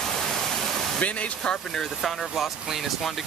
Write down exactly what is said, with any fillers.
Ben H. Carpenter, the founder of Lost Clean, is wanted to